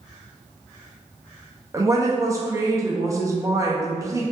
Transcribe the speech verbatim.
And when it was created, was his mind complete